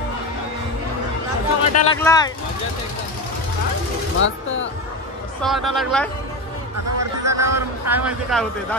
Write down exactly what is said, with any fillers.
वाटा लागलाय मस्त मस्त वाटा लागलाय आता वरती जाण्यावर काय माहिती काय होते.